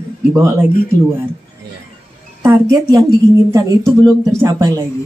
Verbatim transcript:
dibawa lagi keluar. Target yang diinginkan itu belum tercapai lagi.